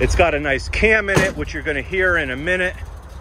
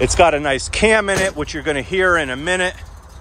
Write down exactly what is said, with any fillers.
It's got a nice cam in it, which you're gonna hear in a minute.